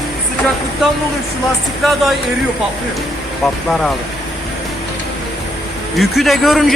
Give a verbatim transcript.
Sıcaklıktan dolayı şu lastikler dahi eriyor, patlıyor. Patlar abi. Yükü de görünce